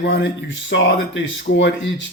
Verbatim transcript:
run it. You saw that they scored each